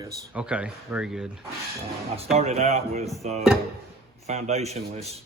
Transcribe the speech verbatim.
Okay, very good. Uh, I started out with uh, foundationless,